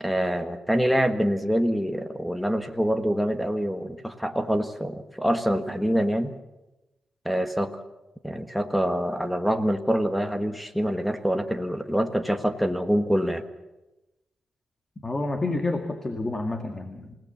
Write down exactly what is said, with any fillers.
آه تاني لاعب بالنسبة لي واللي أنا بشوفه برضه جامد أوي ومش واخد حقه خالص في, في أرسنال تحديدا يعني. آه ساكا. يعني ساكا على الرغم من الكرة اللي ضيعها دي والشتيمة اللي جات له، ولكن ال- الواد كان شايل خط الهجوم كله يعني. هو ما فيش غيره في خط الهجوم عامة يعني.